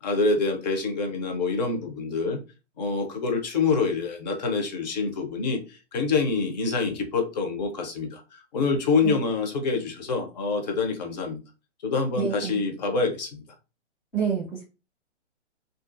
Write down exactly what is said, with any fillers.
아들에 대한 배신감이나 뭐 이런 부분들 어 그거를 춤으로 이제 나타내 주신 부분이 굉장히 인상이 깊었던 것 같습니다. 오늘 좋은 네. 영화 소개해 주셔서 어 대단히 감사합니다. 저도 한번 네. 다시 봐 봐야겠습니다. 네. 고생